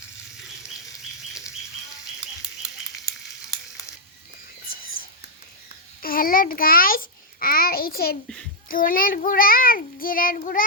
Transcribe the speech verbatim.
hello guys, আর এই যে ধনের গুঁড়া আর জিরার গুঁড়া